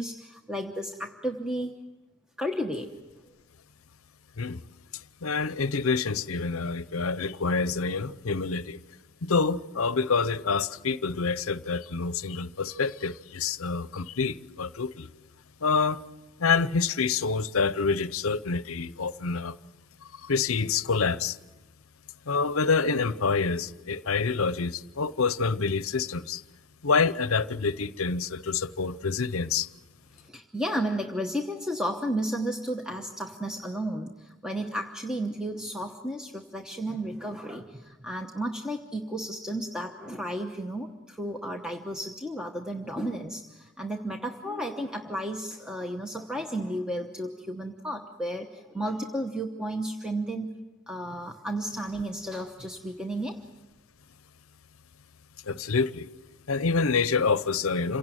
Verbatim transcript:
like this actively cultivate? Hmm. And integrations even uh, like, uh, requires uh, you know humility, though uh, because it asks people to accept that no single perspective is uh, complete or total. Uh, and history shows that rigid certainty often uh, precedes collapse, uh, whether in empires, i- ideologies, or personal belief systems, while adaptability tends to support resilience. Yeah, I mean, like resilience is often misunderstood as toughness alone, when it actually includes softness, reflection, and recovery. And much like ecosystems that thrive, you know, through our diversity rather than dominance. And that metaphor, I think, applies, uh, you know, surprisingly well to human thought, where multiple viewpoints strengthen uh, understanding instead of just weakening it. Absolutely. And even nature offers, uh, you know,